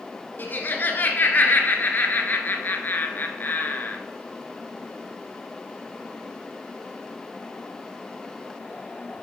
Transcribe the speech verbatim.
(no speech)